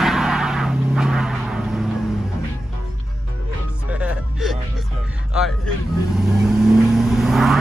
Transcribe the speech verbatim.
All right, let's go. All right.